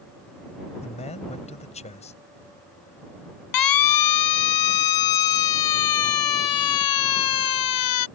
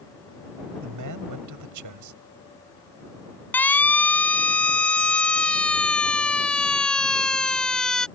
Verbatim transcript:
The man went to the chest.